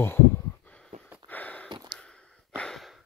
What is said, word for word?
Oh.